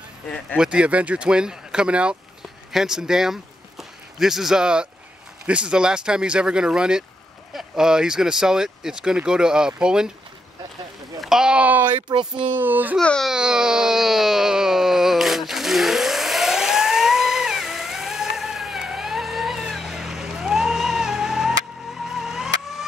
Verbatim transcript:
with the Avenger twin coming out, Henson Dam. This is uh, this is the last time he's ever going to run it. Uh, he's going to sell it. It's going to go to uh, Poland. Oh, April Fools! Oh, shit.